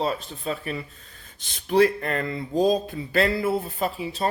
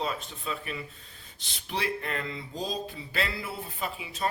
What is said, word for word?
likes to fucking split and walk and bend all the fucking time.